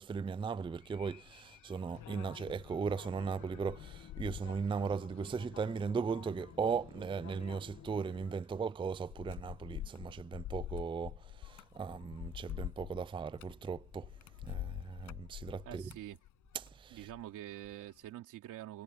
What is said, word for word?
trasferirmi a Napoli perché poi sono inna- cioè, ecco, ora sono a Napoli, però io sono innamorato di questa città e mi rendo conto che o eh, nel mio settore mi invento qualcosa oppure a Napoli, insomma, c'è ben poco, ehm, c'è ben poco da fare, purtroppo. Eh, si Eh tratterebbe. sì, diciamo che se non si creano